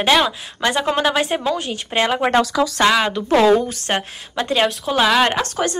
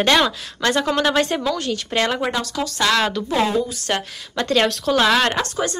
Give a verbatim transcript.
dela, mas a cômoda vai ser bom, gente, pra ela guardar os calçados, bolsa, material escolar, as coisas